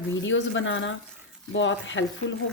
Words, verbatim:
videos बनाना बहुत helpful हो